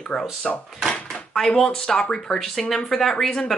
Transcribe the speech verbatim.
gross. So I won't stop repurchasing them for that reason, but